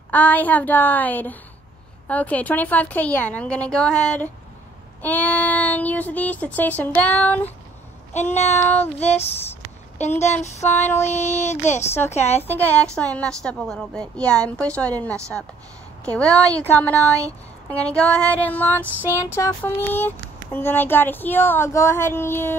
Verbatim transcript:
I have died. Okay, twenty-five K yen. I'm gonna go ahead and use these to chase him down. And now this, and then finally this. Okay, I think I accidentally messed up a little bit. Yeah, I'm pretty sure I didn't mess up. Okay, where are you, Kaminari? I'm gonna go ahead and launch Santa for me. And then I gotta heal. I'll go ahead and use